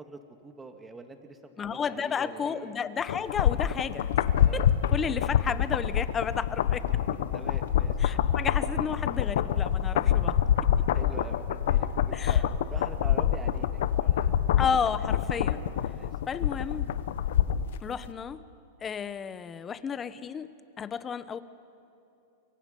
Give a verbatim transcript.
فترة خطوبة و والّا أنتِ لسه ما هو مخطوبة ده جديد بقى والّا كو إيه؟ ده ده حاجة وده حاجة. كل اللي فات حمادة واللي جاي حمادة حرفيًا. تمام ماشي. فجأة حسيت إن هو حد غريب، لأ ما نعرفش بعض. حلو أوي، قُلتِ لي كنتِ رايحة تتعرّفي عليه هناك والّا آه حرفيًا. ماشي. فالمهم رُحنا آآ وإحنا رايحين أنا بقى طبعًا أو